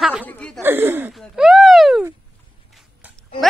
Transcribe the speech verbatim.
Woo!